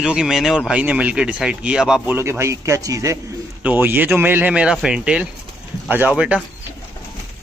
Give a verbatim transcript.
जो कि मैंने और भाई ने मिलकर डिसाइड की। अब आप बोलोगे भाई क्या चीज़ है, तो ये जो मेल है मेरा फेंटेल, आ जाओ बेटा।